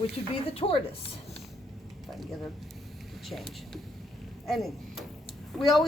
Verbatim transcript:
which would be the tortoise. If I can get a change. Anyway, we always